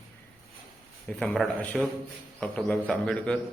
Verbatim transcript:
हे सम्राट अशोक, डॉक्टर बाबासाहेब आंबेडकर